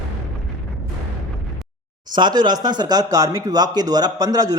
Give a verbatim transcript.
साथ ही राजस्थान सरकार कार्मिक विभाग के द्वारा पंद्रह जुलाई